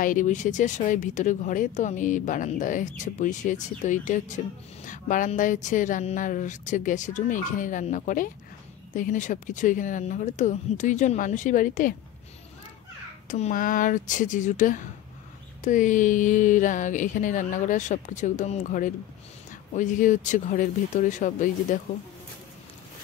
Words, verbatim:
বাইরে বসেছি আর সবাই ভিতরে ঘরে, তো আমি বারান্দায় হচ্ছে বসিয়েছি। তো এইটা হচ্ছে বারান্দায় হচ্ছে রান্নার হচ্ছে গ্যাসের রুম, এইখানে রান্না করে। তো এখানে সব কিছু এখানে রান্না করে। তো দুইজন মানুষই বাড়িতে, তো মা আর হচ্ছে জিজুটা, তো এই এখানে রান্না করে সব কিছু একদম ঘরের ওইদিকে হচ্ছে ঘরের ভেতরে সব। এই যে দেখো